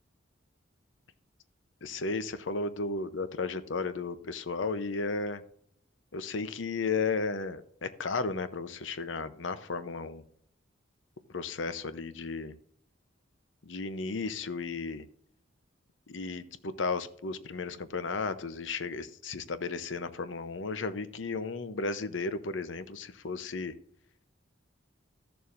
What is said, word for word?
Sei, você falou do, da trajetória do pessoal e é, eu sei que é, é caro, né, para você chegar na Fórmula Um. O processo ali de, de início e, e disputar os, os primeiros campeonatos e chega, se estabelecer na Fórmula Um. Eu já vi que um brasileiro, por exemplo, se fosse